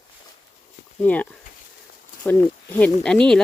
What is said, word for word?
เนี่ยคนเห็นอันนี้แล้ว